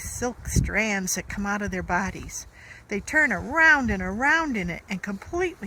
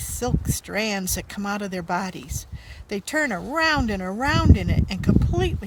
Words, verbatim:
silk strands that come out of their bodies. They turn around and around in it and completely